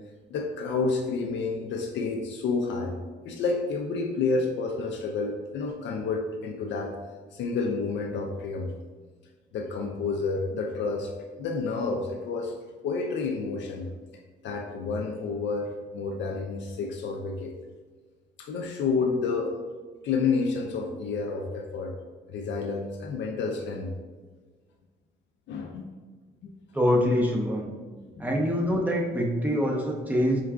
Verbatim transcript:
The crowd screaming, the stage so high. It's like every player's personal struggle, you know, convert into that single moment of triumph. The composure, the trust, the nerves. It was poetry in motion. That one over more than any six or wicket. You know, showed the culminations of year of effort, resilience, and mental strength. Totally, Shubham. And you know that victory also changed